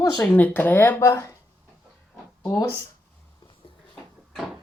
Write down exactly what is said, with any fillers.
Може й не треба. Ось.